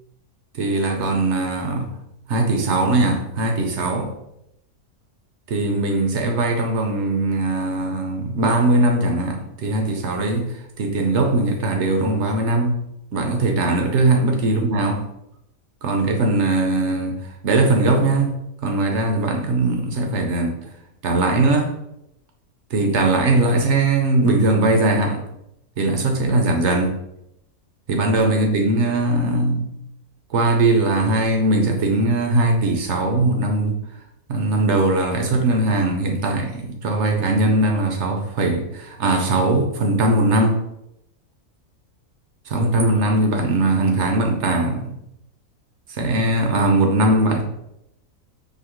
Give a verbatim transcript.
thì là còn uh, hai tỷ sáu nữa nhỉ, hai tỷ sáu, thì mình sẽ vay trong vòng uh, ba mươi năm chẳng hạn, thì hai tỷ sáu đấy thì tiền gốc mình sẽ trả đều trong ba mươi năm, bạn có thể trả nợ trước hạn bất kỳ lúc nào. Còn cái phần uh, đấy là phần gốc nhá, còn ngoài ra thì bạn cũng sẽ phải là trả lãi nữa. Thì trả lãi thì lãi sẽ bình thường vay dài hạn thì lãi suất sẽ là giảm dần. Thì ban đầu mình sẽ tính uh, qua đi là hai mình sẽ tính uh, hai tỷ sáu một năm. Năm đầu là lãi suất ngân hàng hiện tại cho vay cá nhân đang là sáu phẩy à sáu phần trăm một năm. sáu phần trăm một năm thì bạn uh, hàng tháng bạn trả sẽ à, một năm bạn